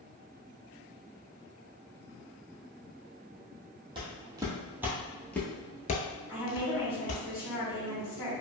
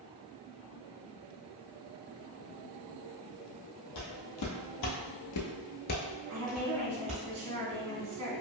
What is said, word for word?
I have made arrangements for Shinra being my escort.